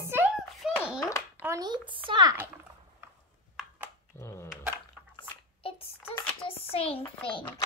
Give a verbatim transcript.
same thing on each side. Hmm. It's just the same thing.